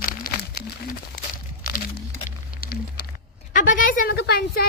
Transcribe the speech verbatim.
അപ്പൊ ഗൈസ് നമുക്ക് പഞ്ചസാര